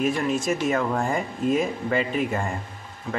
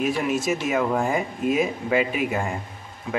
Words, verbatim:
ये जो नीचे दिया हुआ है ये बैटरी का है।